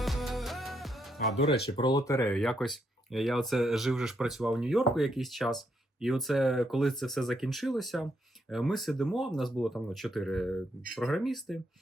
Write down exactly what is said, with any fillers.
А, до речі, про лотерею. Якось я оце жив, вже ж працював у Нью-Йорку якийсь час, і оце, коли це все закінчилося, ми сидимо, у нас було там чотири програмісти,